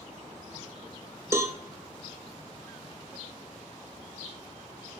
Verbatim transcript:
(no speech)